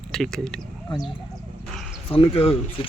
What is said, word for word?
ਠੀਕ ਹੈ ਜੀ। ਹਾਂਜੀ, ਸਾਨੂੰ ਇੱਕ